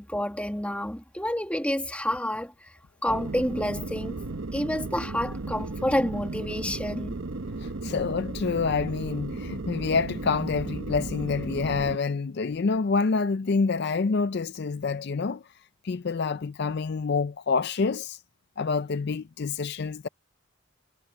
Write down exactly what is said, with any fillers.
important now. Even if it is hard, counting blessings give us the heart comfort and motivation. So true. I mean, we have to count every blessing that we have. And, uh, you know, one other thing that I've noticed is that, you know, people are becoming more cautious about the big decisions